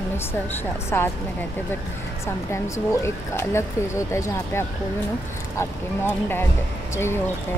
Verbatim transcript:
हमेशा साथ में रहते, बट समटाइम्स वो एक अलग फेज़ होता है जहाँ पे आपको यू नो आपके मॉम डैड चाहिए होते हैं।